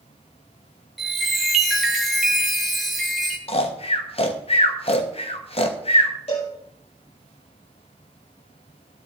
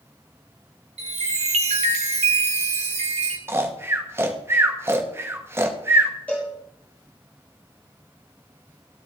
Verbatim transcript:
(no speech)